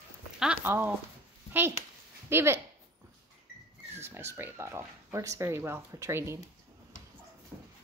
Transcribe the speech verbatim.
Uh-oh. Hey, leave it. This is my spray bottle. Works very well for training.